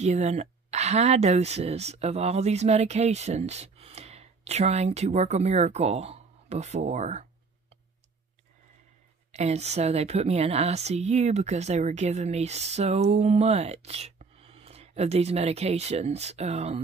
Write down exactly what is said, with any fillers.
given high doses of all these medications trying to work a miracle before. And so they put me in I C U because they were giving me so much of these medications. Um,